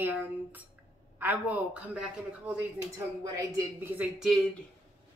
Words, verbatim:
and I will come back in a couple of days and tell you what I did, because I did